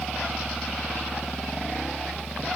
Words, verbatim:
(no speech)